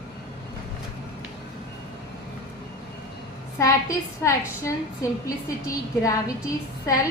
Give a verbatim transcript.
satisfaction, simplicity, gravity, self